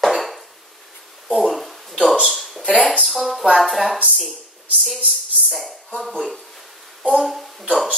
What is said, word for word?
un, dos, tres, quatre, cinc, sis, set, vuit. un, dos.